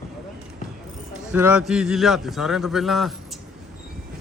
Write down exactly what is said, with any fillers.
ਸਿਰਾ ਚੀਜ਼ ਹੀ ਲਿਆਤੀ ਸਾਰਿਆਂ ਤੋਂ ਪਹਿਲਾਂ